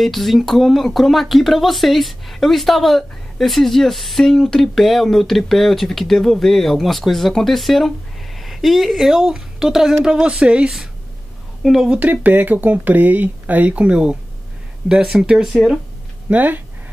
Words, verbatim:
em chroma, chroma key para vocês. Eu estava esses dias sem um tripé, o meu tripé eu tive que devolver, algumas coisas aconteceram. E eu tô trazendo para vocês um novo tripé que eu comprei aí com o meu décimo terceiro, né?